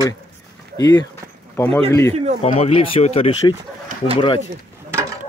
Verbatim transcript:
и помогли, помогли все это решить, убрать.